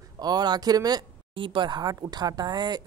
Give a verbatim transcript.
और आखिर में यहीं पर हाथ उठाता है।